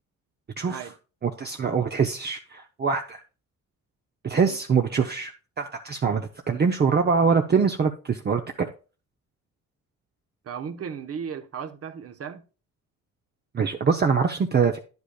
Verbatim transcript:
بتشوف أيوه. وبتسمع وما بتحسش، واحدة بتحس وما بتشوفش، التالتة بتسمع وما تتكلمش، والرابعة ولا بتلمس ولا بتسمع ولا بتتكلم. فممكن دي الحواس بتاعت الإنسان. ماشي، بص أنا معرفش أنت